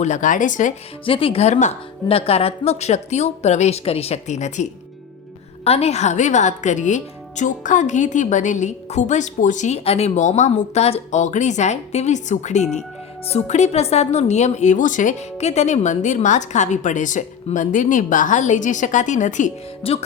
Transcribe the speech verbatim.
લગાડે છે, જેથી ઘરમાં નકારાત્મક શક્તિઓ પ્રવેશ કરી શકતી નથી. અને હવે વાત કરીએ ચોખ્ખા ઘીથી બનેલી ખૂબ જ પોચી અને મોંમાં મૂકતા જ ઓગળી જાય તેવી સુખડીની. સુખડી પ્રસાદનો નિયમ એવો છે કે તેને મંદિરમાં જ ખાવી પડે છે, મંદિરની બહાર લઈ જઈ શકાતી નથી. જો